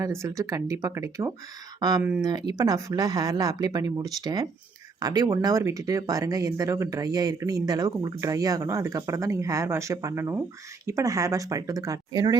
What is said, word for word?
Result கண்டிப்பாக கிடைக்கும். இப்போ நான் ஃபுல்லாக ஹேரில் அப்ளை பண்ணி முடிச்சிட்டேன். அப்படியே ஒன் ஹவர் விட்டுட்டு பாருங்கள் எந்த அளவுக்கு ட்ரை ஆகிருக்குன்னு. இந்த அளவுக்கு உங்களுக்கு ட்ரை ஆகணும், அதுக்கப்புறம் தான் நீங்கள் ஹேர் வாஷே பண்ணணும். இப்போ நான் ஹேர் வாஷ் பண்ணிட்டு வந்து காட்டு. என்னுடைய